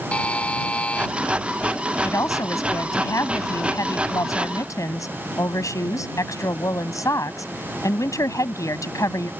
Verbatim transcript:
It also is good to have with you heavy gloves or mittens, overshoes, extra woolen socks, and winter headgear to cover your